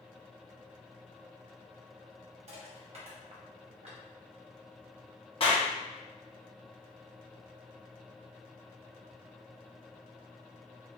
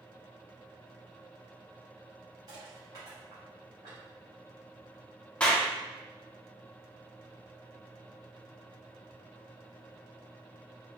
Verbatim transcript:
(no speech)